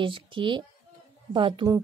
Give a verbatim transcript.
इसकी बातों